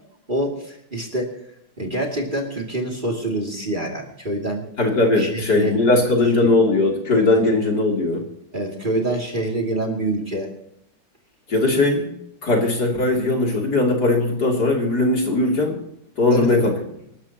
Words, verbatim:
O işte e, gerçekten Türkiye'nin sosyolojisi yani. Hani köyden Tabii tabii. Şey, şehre, miras kalınca ne oluyor? Köyden gelince ne oluyor? evet köyden şehre gelen bir ülke. Ya da şey, kardeşler gayet iyi anlaşıyordu. Bir anda parayı bulduktan sonra birbirlerinin işte uyurken Tabii dolandırmaya tabii. kalkıyor.